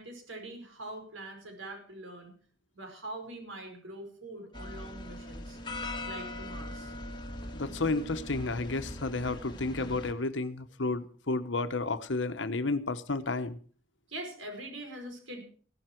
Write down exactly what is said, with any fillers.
Scientists study how plants adapt to learn wh- how we might grow food on long missions like to Mars. That's so interesting. I guess uh, they have to think about everything: food, food, water, oxygen, and even personal time. Yes, every day has a schedule.